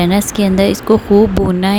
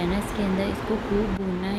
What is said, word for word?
मैयोनेज़ के अंदर इसको खूब भूनना है।